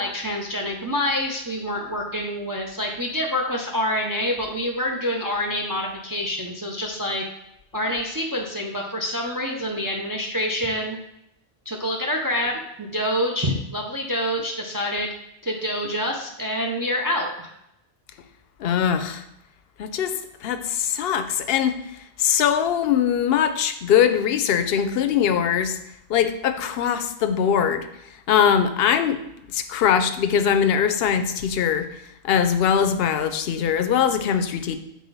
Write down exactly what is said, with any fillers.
like transgenic mice. We weren't working with, like, we did work with R N A, but we weren't doing R N A modifications. It was just like R N A sequencing, but for some reason the administration took a look at our grant, Doge, lovely Doge, decided to Doge us, and we are out. Ugh, that just, that sucks. And so much good research, including yours, like across the board. Um, I'm crushed because I'm an earth science teacher as well as a biology teacher, as well as a chemistry teacher.